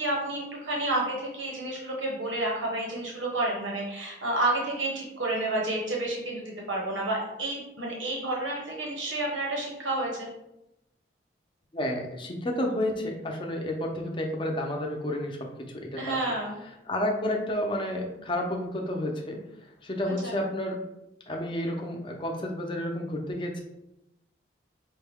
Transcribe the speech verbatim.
আপনি একটুখানি আগে থেকে এই জিনিসগুলোকে বলে রাখা বা এই জিনিসগুলো করেন মানে আ আগে থেকেই ঠিক করে নেওয়া যে এর চেয়ে বেশি কিন্তু দিতে পারব না বা এই মানে এই ঘটনাটা থেকে নিশ্চয়ই আপনার একটা শিক্ষা হয়েছে? হ্যাঁ, শিক্ষা তো হয়েছে। আসলে এরপর থেকে তো একেবারে দামাদামি করিনি সবকিছু, এটা তো আছে। হ্যাঁ, আরেকবার একটা মানে খারাপ অভিজ্ঞতা হয়েছে। সেটা আচ্ছা। হচ্ছে আপনার আমি এইরকম আ কক্সেসবাজারে এরকম ঘুরতে গিয়েছি।